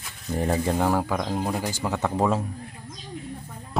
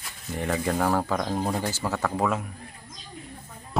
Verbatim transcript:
Nilagyan lang ng paraan muna guys, makatakbo lang.